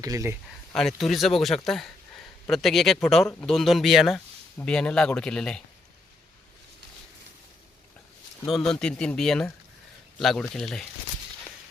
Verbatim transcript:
केलेले. आणि तुरीचं बघू शकता प्रत्येक एक एक फुटावर दोन दोन बियाणं बियाणे लागवड केलेले आहे. दोन दोन तीन तीन बियाणं लागवड केलेलं आहे.